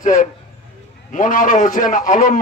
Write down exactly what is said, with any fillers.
Monowar Hossain Alam